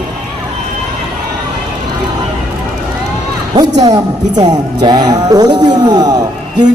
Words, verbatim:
เฮ้ยแจมพี่แจมแจมโอ้แล้วยืนอยู่